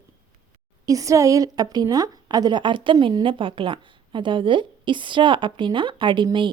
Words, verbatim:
இஸ்ராயேல் அப்படின்னா அதில் அர்த்தம் என்னன்னு பார்க்கலாம். அதாவது இஸ்ரா அப்படின்னா அடிமை,